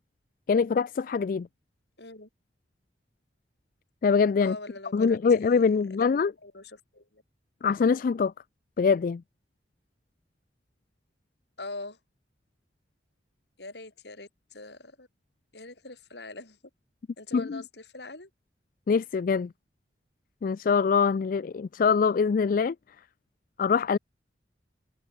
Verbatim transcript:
كأنك فتحتي صفحة جديدة. إمم. فبجد يعني آه، والّا لو مهم جربتِ أوي، أوي بالنسبة لنا وشُفتِ عشان نشحن طاقة، بجد يعني. آه. يا ريت، يا ريت يا ريت نلِف العالم. أنتِ برضه عاوزة تلفّي العالم؟ نفسي بجد، إن شاء الله نل إن شاء الله بإذن الله أروح أل